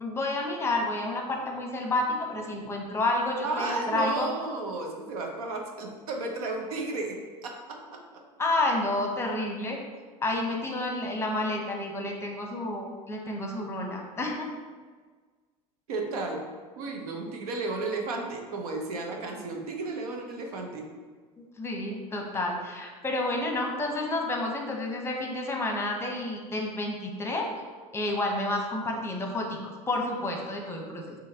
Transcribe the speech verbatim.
Voy a mirar, voy a una parte muy selvática, pero si encuentro algo, yo te ¡Ay, traigo. no! Si te vas para la selva, me trae un tigre. Ay, no, terrible. Ahí metido en, en la maleta, le digo, le tengo su, le tengo su rola. ¿Qué tal? Uy, no, un tigre, león, elefante, como decía la canción, tigre, león, elefante. Sí, total. Pero bueno, no, entonces nos vemos entonces ese fin de semana del, del veintitrés. Eh, igual me vas compartiendo foticos, por supuesto, de todo el proceso.